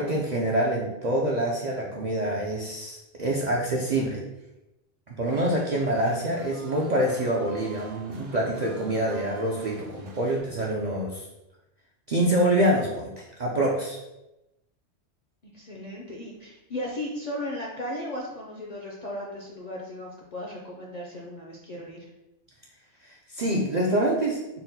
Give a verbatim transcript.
Porque en general en todo el Asia la comida es, es accesible. Por lo menos aquí en Malasia es muy parecido a Bolivia. Un, un platito de comida de arroz frito con pollo te sale unos quince bolivianos, ponte, aprox. Excelente. Y, y así, ¿solo en la calle o has conocido restaurantes o lugares, digamos, que puedas recomendar si alguna vez quiero ir? Sí, restaurantes